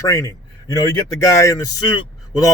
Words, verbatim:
training. You know, you get the guy in the suit with all